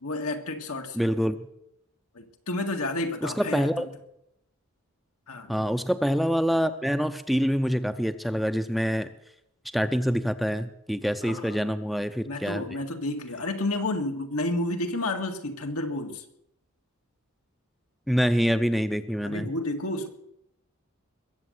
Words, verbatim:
वो electric short से। बिल्कुल। भाई, तुम्हें तो ज्यादा ही पता उसका होगा यार, पहला, तुम तो। हाँ। हाँ उसका पहला वाला मैन ऑफ स्टील भी मुझे काफी अच्छा लगा, जिसमें स्टार्टिंग से दिखाता है कि कैसे हाँ इसका हाँ। जन्म हुआ है, फिर मैं तो क्या है। मैं तो देख लिया। अरे तुमने वो नई मूवी देखी मार्वल्स की, थंडरबोल्ट्स? नहीं, अभी नहीं देखी भाई मैंने। वो देखो,